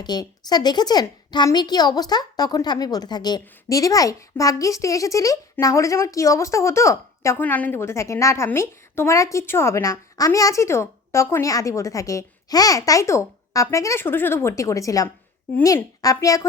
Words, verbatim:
থাকে। স্যার দেখেছেন ঠাম্মির কী অবস্থা? তখন ঠাম্মি বলতে থাকে, দিদি ভাই ভাগ্যিস তুই এসেছিলি, না হলে যে আমার কী অবস্থা হতো। তখন আনন্দি বলতে থাকে, না ঠাম্মি তোমার আর কিচ্ছু হবে না, আমি আছি তো। তখনই আদি বলতে থাকে, হ্যাঁ তাই তো, আপনাকে না শুধু শুধু ভর্তি করেছিলাম, নিন আপনি এখন